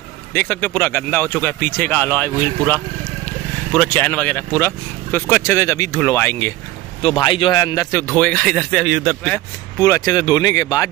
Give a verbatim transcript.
देख सकते हो पूरा गंदा हो चुका है, पीछे का अलॉय व्हील पूरा पूरा चैन वगैरह पूरा, तो उसको अच्छे से अभी धुलवाएंगे। तो भाई जो है अंदर से धोएगा, इधर से अभी उधर पे पूरा अच्छे से धोने के बाद